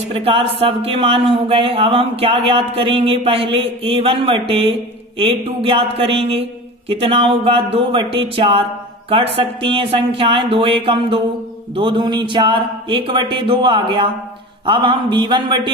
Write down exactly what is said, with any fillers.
इस प्रकार सबके मान हो गए। अब हम क्या ज्ञात करेंगे, पहले ए वन बटे ए टू ज्ञात करेंगे। कितना होगा, दो बटे चार। कट सकती हैं संख्याएं, दो एकम दो, दो दूनी चार, एक बटे दो आ गया। अब हम बी वन बटे